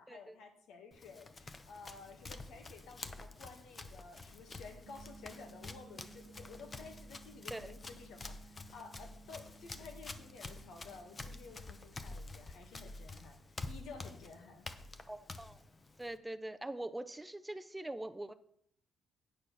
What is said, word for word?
还有他潜水，呃，什么潜水到什么关那个什么旋高速旋转的涡轮，这这我都不太记得具体的名词是什么啊呃，都就是他这个经典的桥段，我最近又重新看了一遍，还是很震撼，依旧很震撼。好棒！对对对，哎，我我其实这个系列我我。